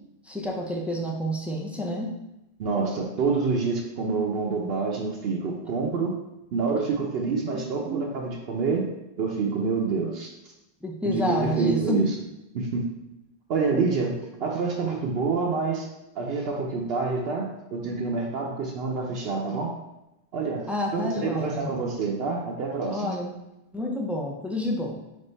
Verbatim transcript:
Ficar com aquele peso na consciência, né? Nossa, todos os dias que eu como alguma bobagem, eu fico. Eu compro, na hora eu fico feliz, mas logo quando eu acabo de comer, eu fico, meu Deus, não devia ter Precisava feito disso. isso. Olha, Lídia, a conversa está muito boa, mas a vida está um pouquinho tarde, tá? Eu tenho que ir no mercado, porque senão não vai fechar, tá bom? Olha, Ah, foi um tá prazer conversar com joia. você, tá? Até a próxima. Olha, muito bom, tudo de bom.